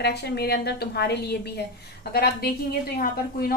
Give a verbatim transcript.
Attraction मेरे अंदर तुम्हारे लिए भी है। अगर आप देखेंगे तो यहाँ पर क्वीन